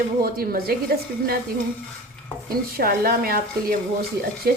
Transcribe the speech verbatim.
बहुत ही मज़े की रेसिपी बनाती हूँ। इंशाल्लाह मैं आपके लिए बहुत ही अच्छे